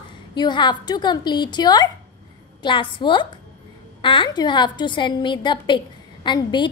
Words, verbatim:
you have to complete your classwork and you have to send me the pic. And be